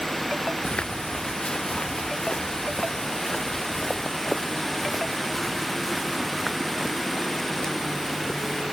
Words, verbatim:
(no speech)